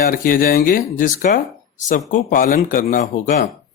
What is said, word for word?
तैयार किए जाएंगे जिसका सबको पालन करना होगा।